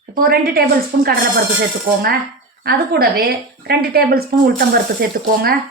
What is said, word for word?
இப்போது ரெண்டு table spoon கடலைப்பருப்பு சேர்த்துக்கோங்க. அது கூடவே ரெண்டு டேபிள் ஸ்பூன் உளுத்தம்பருப்பு சேர்த்துக்கோங்க.